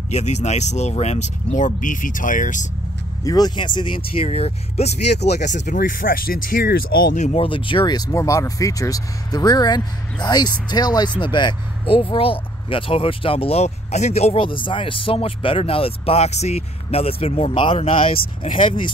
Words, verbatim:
You have these nice little rims, more beefy tires. You really can't see the interior. But this vehicle, like I said, has been refreshed. The interior is all new, more luxurious, more modern features. The rear end, nice taillights in the back. Overall, we got tow hooch down below. I think the overall design is so much better now that it's boxy, now that it's been more modernized, and having these